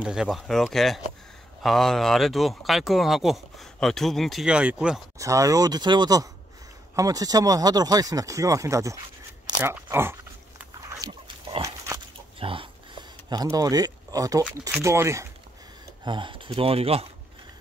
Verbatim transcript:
대박. 이렇게 아, 아래도 깔끔하고 어, 두 뭉티기가 있고요. 자, 요 뉴트럴부터 한번 채취 한번 하도록 하겠습니다. 기가 막힙니다 아주. 자, 어. 어. 자, 한 덩어리, 어, 또 두 덩어리. 자, 두 덩어리가